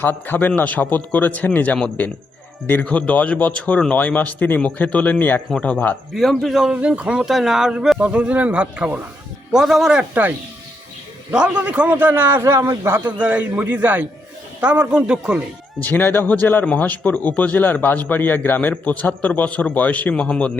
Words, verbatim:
ভাত খাবেন না শপথ করেছেন নিজামুদ্দিন। দীর্ঘ দশ বছর নয় মাস তিনি মুখে তোলেননি এক মুঠো ভাত। বিএনপি যতদিন ক্ষমতায় না আসবে ততদিন আমি ভাত খাবো না। পথ আমার একটাই, দল যদি ক্ষমতায় না আসে আমি ভাতের দ্বারাই মরি যাই, তা আমার কোনো দুঃখ নেই। ঝিনাইদহ জেলার মহেশপুর উপজেলার বাঁশবাড়িয়া গ্রামের পঁচাত্তর বছর বয়সী মোহাম্মদ